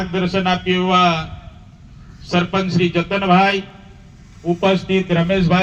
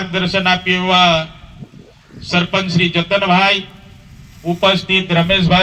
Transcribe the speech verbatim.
માર્ગદર્શન આપ્યું એવા સરપંચ શ્રી જતનભાઈ, ઉપસ્થિત રમેશભાઈ